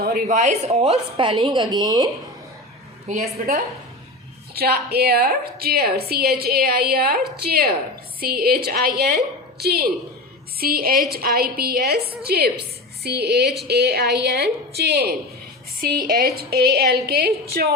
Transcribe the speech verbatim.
Now revise all spelling again. Yes, beta. Cha air, chair. C H A I R, chair. C H I N, chin. C H I P S, chips. C H A I N, chain. C H A L K, chalk.